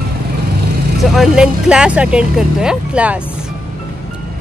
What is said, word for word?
So online class attend करतोय class.